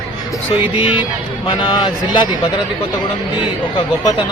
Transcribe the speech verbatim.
So ఇది మన జిల్లాది భద్రాద్రి కొత్తగూడెంది ఒక గొప్పతనం.